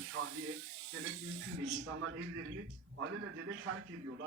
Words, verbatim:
tahliye demek mümkün değil. İnsanlar evlerini alelacele terk ediyorlar.